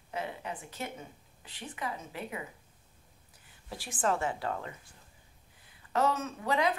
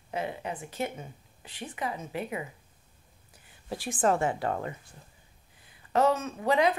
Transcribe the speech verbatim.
uh, as a kitten. She's gotten bigger. But you saw that dollar. So. Um, whatever.